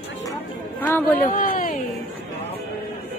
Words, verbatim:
हाँ बोलो।